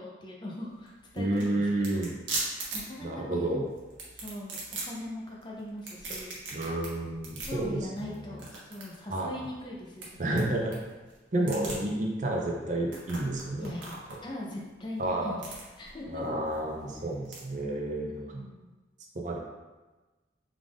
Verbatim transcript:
っていうのを伝えてほしいです。なるほど。そう、お金もかかりますし、興味がないとそう誘いにくいですよね。でも行ったら絶対いいんですよね。行ったら絶対いいんです。ああ、そうですね。そこまで